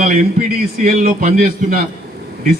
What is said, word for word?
ఎన్పీడీసీఎల్లో పనిచేస్తున్న